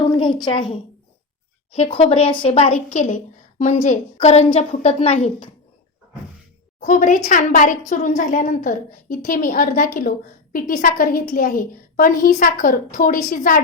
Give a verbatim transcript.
करून घ्यायचे आहे. हे खोबरे असे बारीक केले म्हणजे करंज्या फुटत नाहीत. खोबरे छान बारीक चुरून झाल्यानंतर इथे मी अर्धा किलो पिठी साखर घेतली आहे, पण ही साखर थोडीशी जाड